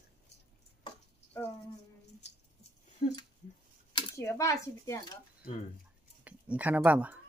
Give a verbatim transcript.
嗯，几个爸去不见了。嗯，你看着办吧。